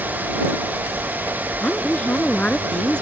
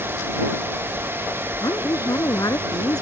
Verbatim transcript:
I eat not a lot of things